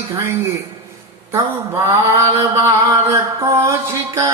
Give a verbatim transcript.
खाएंगे तब बार बार कोशिका